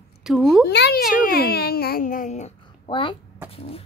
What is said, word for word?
two no, no, children. No, no, no, no, no. One, two.